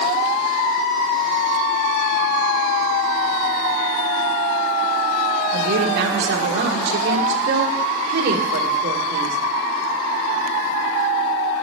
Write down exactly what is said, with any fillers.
When Beauty found herself alone, she began to feel pity for the poor beast.